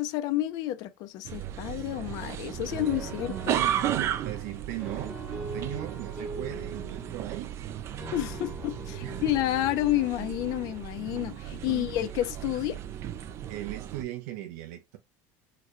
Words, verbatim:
ser amigo y otra cosa es ser padre o madre. Eso sí es muy cierto. Decirte no, señor, no se puede, por ahí. Claro, me imagino, me imagino. ¿Y el que estudia? Él estudia ingeniería electro.